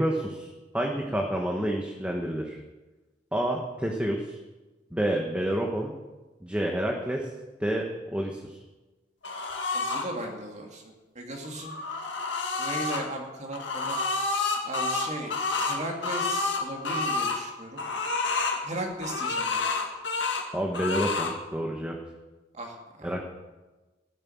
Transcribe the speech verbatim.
Pegasus hangi kahramanla ilişkilendirilir? A. Theseus, B. Bellerophon, C. Herakles, D. Odysseus. Bu da bende zor. Pegasus'un neyle abi kanat kanat abi şey Herakles olabilir mi diye düşünüyorum. Herakles diyeceğim. Abi Bellerophon doğru cevap. Ah. Herak